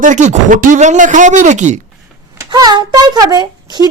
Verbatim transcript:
তোদের কি ঘটির রান্না খাওয়াবে নাকি? হ্যাঁ তাই খাবে।